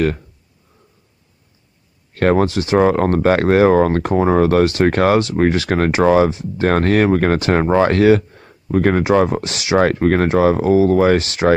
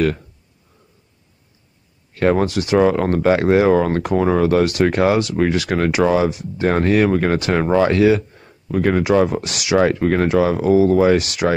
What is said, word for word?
Yeah. Okay, once we throw it on the back there or on the corner of those two cars, we're just going to drive down here and we're going to turn right here. We're going to drive straight. We're going to drive all the way straight.